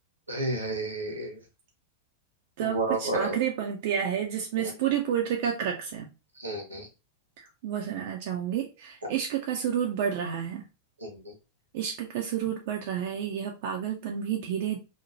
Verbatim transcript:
हाय हाय। तो वाह कुछ वाह। आखिरी पंक्तियां है जिसमें इस पूरी पोएट्री का क्रक्स है। हम्म। वो सुनाना चाहूंगी। इश्क का सुरूर बढ़ रहा है। हम्म। इश्क का सुरूर बढ़ रहा है, यह पागलपन भी धीरे